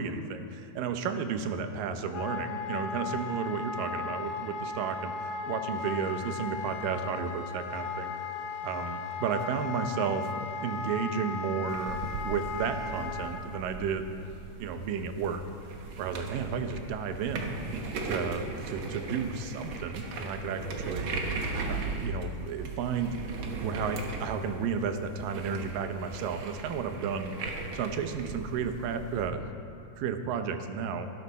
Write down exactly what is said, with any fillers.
anything. And I was trying to do some of that passive learning, you know, kind of similar to what you're talking about with, with the stock and watching videos, listening to podcasts, audiobooks, that kind of thing. Um, but I found myself engaging more with that content than I did, you know, being at work, where I was like, man, if I could just dive in to, to, to do something, and I could actually, uh, you know, find where how I, how I can reinvest that time and energy back into myself. And that's kind of what I've done. So I'm chasing some creative, uh, creative projects now.